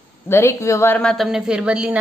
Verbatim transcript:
દરેક વ્યવહારમાં તમને ફેરબદલી